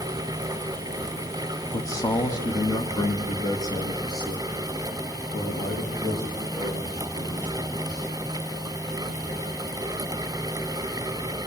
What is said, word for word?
What solace do we not bring to the bedside of the sick? Lord, I pray.